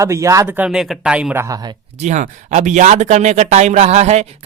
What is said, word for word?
अब याद करने का टाइम रहा है। जी हाँ, अब याद करने का टाइम रहा है।